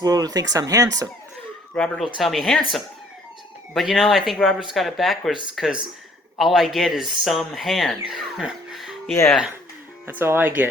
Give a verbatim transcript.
will thinks I'm handsome. Robert will tell me handsome. But you know, I think Robert's got it backwards because all I get is some hand. Yeah, that's all I get.